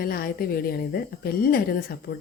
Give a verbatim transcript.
നല്ല ആദ്യത്തെ വീഡിയോ ആണിത്. അപ്പോൾ എല്ലാവരും ഒന്ന് സപ്പോർട്ട്